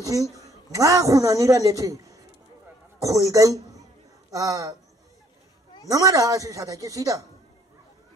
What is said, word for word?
chi nga khuna nira lepsi khoi gai namara asi sada ki sida